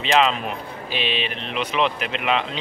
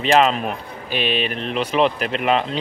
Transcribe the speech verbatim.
Abbiamo eh, lo slot per la